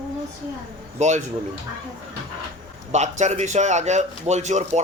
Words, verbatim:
বয়স বলুন। বাচ্চার বিষয়ে আগে বলছি, ওর